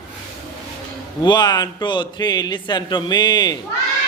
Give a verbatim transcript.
One, two, three, listen to me.